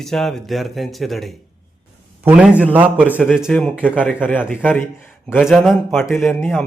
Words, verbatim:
विद्यार्थ्यांचे धडे. पुणे जिल्हा परिषदेचे मुख्य कार्यकारी अधिकारी गजानन पाटील यांनी